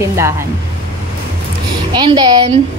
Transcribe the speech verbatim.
tindahan. And then,